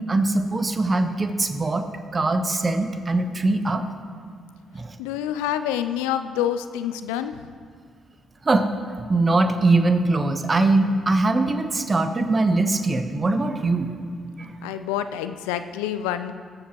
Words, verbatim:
I'm supposed to have gifts bought, cards sent, and a tree up. Do you have any of those things done? Not even close. I I haven't even started my list yet. What about you? I bought exactly one